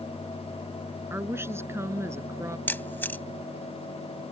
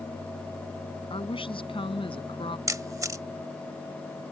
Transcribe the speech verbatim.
Our wishes come as a crop.